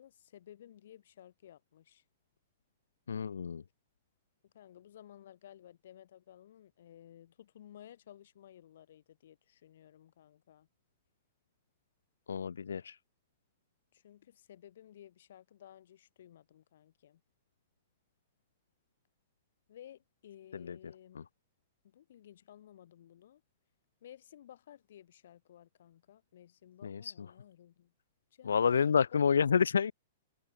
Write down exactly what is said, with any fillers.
Sebebim diye bir şarkı yapmış. Hmm. Kanka bu zamanlar galiba Demet Akalın'ın eee, tutunmaya çalışma yıllarıydı diye düşünüyorum kanka. Olabilir. Çünkü Sebebim diye bir şarkı daha önce hiç duymadım kanki. Ve Sebebi. eee, Hı. bu ilginç, anlamadım bunu. Mevsim Bahar diye bir şarkı var kanka. Mevsim Mevsim. bahar olunca Vallahi benim de aklıma o geldi kanka.